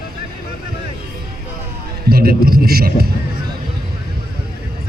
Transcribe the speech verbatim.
দলের প্রথম শট